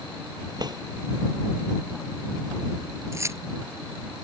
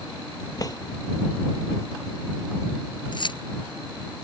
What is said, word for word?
(no speech)